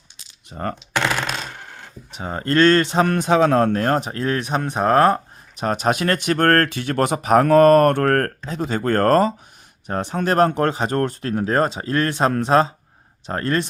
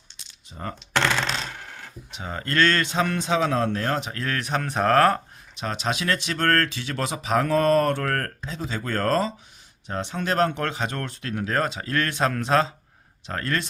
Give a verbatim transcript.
자, 자 일, 삼, 사가 나왔네요. 자, 일, 삼, 사. 자, 자신의 집을 뒤집어서 방어를 해도 되고요. 자, 상대방 걸 가져올 수도 있는데요. 자, 일, 삼, 사. 자, 일,